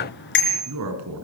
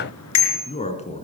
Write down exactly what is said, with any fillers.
You are poor.